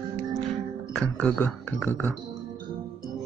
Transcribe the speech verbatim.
跟哥哥跟哥哥